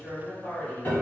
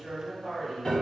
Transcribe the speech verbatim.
German authorities